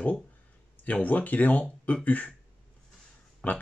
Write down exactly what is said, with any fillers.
et on voit qu'il est en E U.